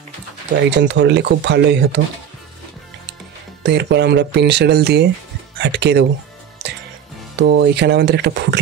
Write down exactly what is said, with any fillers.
তো একজন ধরলে খুব ভালোই হতো। তো এরপর আমরা পিন স্যাডেল দিয়ে আটকে দেবো। তো এখানে আমাদের একটা ফুট